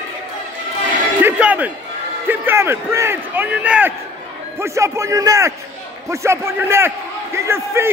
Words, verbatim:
Keep coming. Keep coming. Bridge on your neck. Push up on your neck. Push up on your neck. Get your feet.